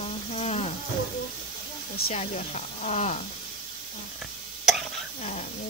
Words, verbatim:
哈，这下就好啊。啊，